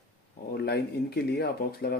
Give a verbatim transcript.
और line in के लिए आप बॉक्स लगा